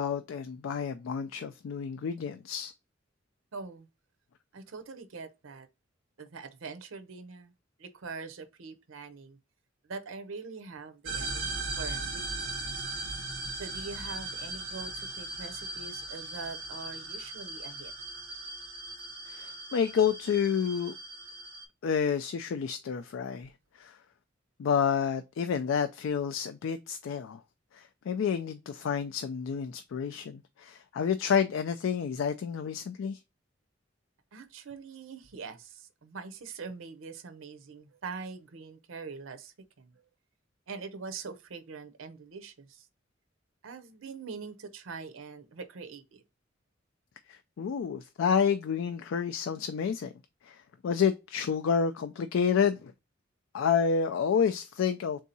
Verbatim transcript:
out and buy a bunch of new ingredients. Oh, I totally get that. The adventure dinner requires a pre planning that I really have the energy for on weekends. So, do you have any go to quick recipes that are usually a hit? My go-to is usually stir fry, but even that feels a bit stale. Maybe I need to find some new inspiration. Have you tried anything exciting recently? Actually, yes. My sister made this amazing Thai green curry last weekend, and it was so fragrant and delicious. I've been meaning to try and recreate it. Ooh, Thai green curry sounds amazing. Was it sugar complicated? I always think of